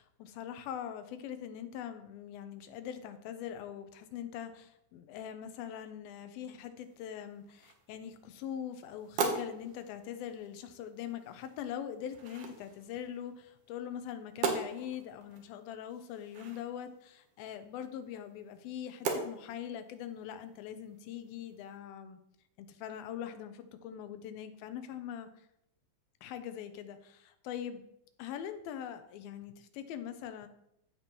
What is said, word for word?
وبصراحة فكرة إن أنت م يعني مش قادر تعتذر أو بتحس إن أنت آآ مثلًا في حتّة آمم يعني كسوف أو خجل إن أنت تعتذر للشخص اللي قدّامك، أو حتى لو قدرت إن أنت تعتذر له وتقول له مثلًا المكان بعيد أو أنا مش هاقدر أوصل اليوم دوّة، آآ برضه بي بيبقى في حتّة محايلة كده إنه لأ أنت لازم تيجي، ده أنت فعلًا أول واحد المفروض تكون موجود هناك، فأنا فاهمة حاجة زي كده. طيب هل أنت يعني تفتكر مثلًا